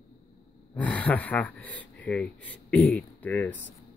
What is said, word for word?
Hey, eat this.